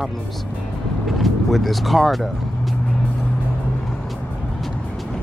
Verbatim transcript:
problems with this car though.